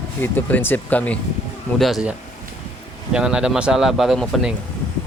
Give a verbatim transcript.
Itu prinsip kami, mudah saja. Jangan ada masalah baru opening.